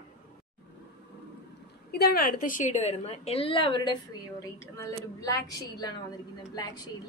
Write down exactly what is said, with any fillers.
ഇതാണ് അടുത്ത ഷെയ്ഡ് വരുന്നത്. എല്ലാവരുടെ ഫേവറേറ്റ് നല്ലൊരു ബ്ലാക്ക് ഷെയ്ഡിലാണ് വന്നിരിക്കുന്നത്. ബ്ലാക്ക് ഷെയ്ഡിൽ